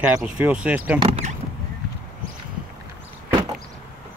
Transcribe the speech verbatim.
Capital's fuel system.